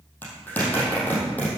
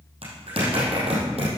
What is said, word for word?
(no speech)